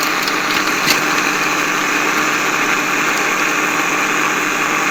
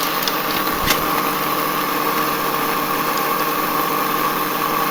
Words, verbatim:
(no speech)